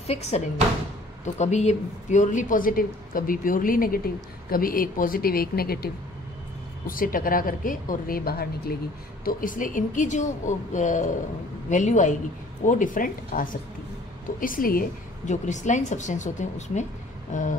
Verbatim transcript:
Fix arrangement, तो कभी ये प्योरली पॉजिटिव, कभी प्योरली नेगेटिव, कभी एक पॉजिटिव एक नेगेटिव, उससे टकरा करके और रे बाहर निकलेगी। तो इसलिए इनकी जो वैल्यू आएगी वो डिफरेंट आ सकती है। तो इसलिए जो क्रिस्टलाइन सब्सटेंस होते हैं उसमें